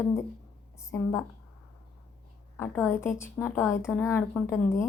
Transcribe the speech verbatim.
ఉంది సింబా. ఆ టాయ్ తెచ్చుకున్న టాయ్తోనే ఆడుకుంటుంది.